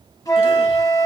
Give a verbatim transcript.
(no speech)